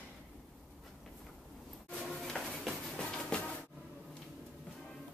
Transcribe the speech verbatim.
(no speech)